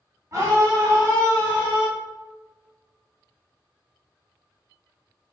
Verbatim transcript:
(no speech)